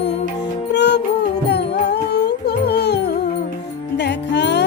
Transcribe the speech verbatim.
প্রভু দাও গো দেখা।